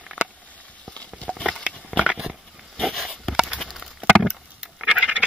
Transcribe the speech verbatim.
(no speech)